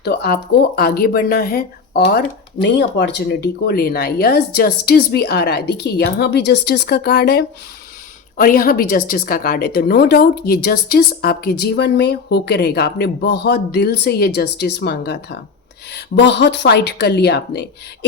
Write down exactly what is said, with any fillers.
तो आपको आगे बढ़ना है और नई अपॉर्चुनिटी को लेना है। यस, जस्टिस भी आ रहा है। देखिए यहाँ भी जस्टिस का कार्ड है और यहाँ भी जस्टिस का कार्ड है। तो नो डाउट ये जस्टिस आपके जीवन में होकर रहेगा। आपने बहुत दिल से ये जस्टिस मांगा था, बहुत फाइट कर लिया आपने।